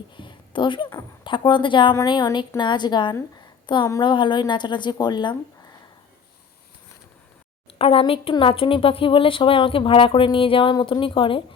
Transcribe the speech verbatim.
তো ঠাকুরানতে যাওয়া মানে অনেক নাচ গান, তো আমরাও ভালোই নাচানাচি করলাম। আর আমি একটু নাচনি পাখি বলে সবাই আমাকে ভাড়া করে নিয়ে যাওয়ার মতনই করে।